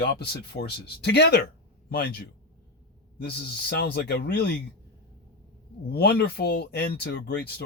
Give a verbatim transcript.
opposite forces. Together, mind you. This is sounds like a really wonderful end to a great story.